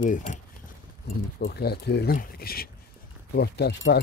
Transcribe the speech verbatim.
Bene, un po' catena, flotta spazio.